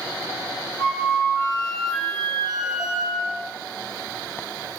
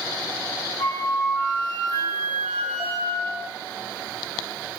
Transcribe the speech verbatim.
(no speech)